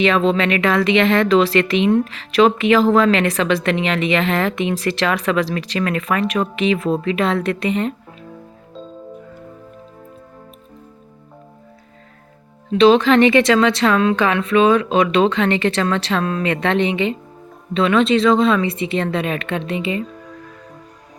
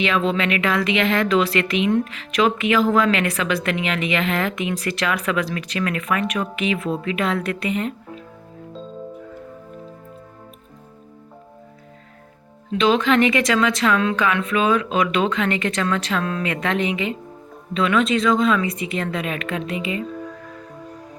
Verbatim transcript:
या वो मैंने डाल दिया है। दो से तीन चॉप किया हुआ मैंने सब्ज़ धनिया लिया है। तीन से चार सब्ज़ मिर्ची मैंने फाइन चॉप की, वो भी डाल देते हैं। दो खाने के चम्मच हम कॉर्नफ्लोर और दो खाने के चम्मच हम मैदा लेंगे। दोनों चीज़ों को हम इसी के अंदर ऐड कर देंगे।